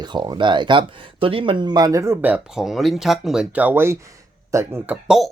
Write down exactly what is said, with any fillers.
ของได้ครับตัวนี้มันมาในรูปแบบของลิ้นชักเหมือนจะเอาไว้แต่กับโต๊ะ